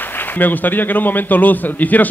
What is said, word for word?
Me gustaría que en un momento, Luz, hicieras